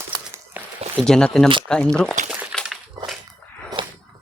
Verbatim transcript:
Bigyan natin ng pagkain bro.